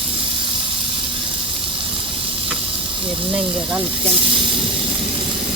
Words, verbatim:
எண்ணெய் இங்கே தான் நிற்கணும்.